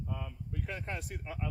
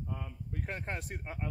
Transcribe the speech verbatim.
Um, but you can kind of see, I,